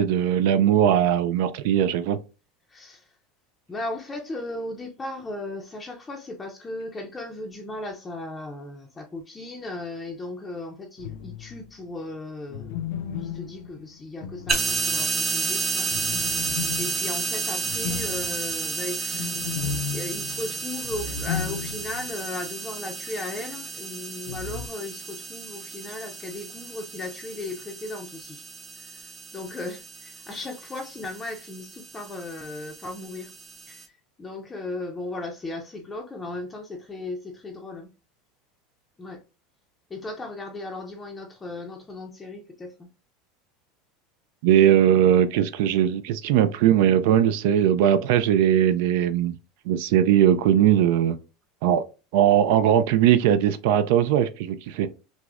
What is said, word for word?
de l'amour à- au meurtrier à chaque fois. Bah, en fait, euh, au départ, euh, c'est à chaque fois, c'est parce que quelqu'un veut du mal à sa, sa copine, euh, et donc, euh, en fait, il, il tue pour. Euh, lui, il se dit que s'il y a que ça pour la protéger, tu vois. Et puis, en fait, après, euh, bah, il, il se retrouve au, à- au final euh, à devoir la tuer à elle, ou alors euh, il se retrouve au final à ce qu'elle découvre qu'il a tué les précédentes aussi. Donc, euh, à chaque fois, finalement, elles finissent toutes par, euh, par mourir. Donc, euh, bon, voilà, c'est assez glauque, mais en même temps, c'est très, c'est très drôle. Ouais. Et toi, t'as regardé, alors dis-moi une autre, euh, un autre nom de série, peut-être. Mais euh, qu'est-ce que j'ai, qu'est-ce qui m'a plu? Moi, il y a pas mal de séries. Bon, après, j'ai les, les, les séries euh, connues de. Alors, en, en grand public, il y a Desperate Housewives que je vais kiffer.